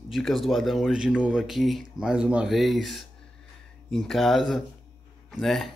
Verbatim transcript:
Dicas do Adão hoje de novo aqui, mais uma vez, em casa, né?